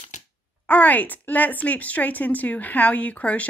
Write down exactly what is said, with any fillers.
All right, let's leap straight into how you crochet